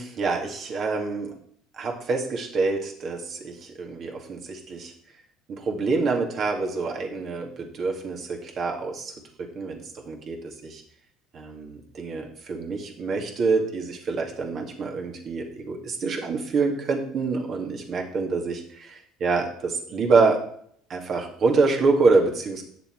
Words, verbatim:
Ja, ich, ähm, habe festgestellt, dass ich irgendwie offensichtlich ein Problem damit habe, so eigene Bedürfnisse klar auszudrücken, wenn es darum geht, dass ich, ähm, Dinge für mich möchte, die sich vielleicht dann manchmal irgendwie egoistisch anfühlen könnten. Und ich merke dann, dass ich, ja, das lieber einfach runterschlucke oder beziehungsweise